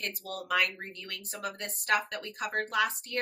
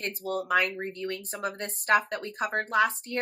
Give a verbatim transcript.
kids won't mind reviewing some of this stuff that we covered last year.